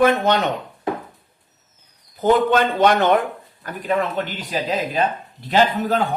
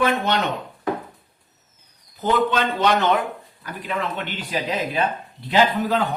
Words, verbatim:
point ওৱানৰ four point ওৱানৰ আমি কেইটামান অংক দি দিছোঁ ইয়াতে এইকেইটা দ্বিঘাত সমীকৰণ